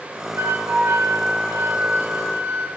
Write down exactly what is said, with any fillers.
(no speech)